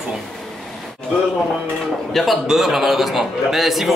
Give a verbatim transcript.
Il n'y a pas de beurre là malheureusement. Mais si vous